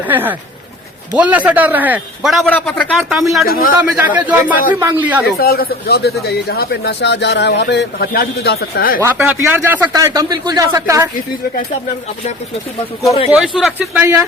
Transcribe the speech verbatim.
हैं, बोलने से डर रहे हैं। बड़ा बड़ा पत्रकार तमिलनाडु मुद्दा में जाके जो माफी मांग लिया, एक सवाल का जवाब देते जाइए। जहाँ पे नशा जा रहा है वहाँ पे हथियार भी तो जा सकता है, वहाँ पे हथियार जा सकता है, एकदम बिल्कुल जा सकता है। इस चीज में कैसे अपने अपने कुछ सुरक्षित महसूस कर रहे हैं? कोई सुरक्षित नहीं है।